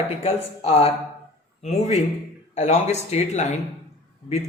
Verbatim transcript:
particles are moving along a straight line with